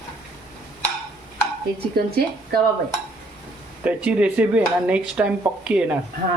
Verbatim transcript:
हे चिकनचे कबाब आहे. त्याची रेसिपी आहे ना नेक्स्ट टाइम पक्की येणार.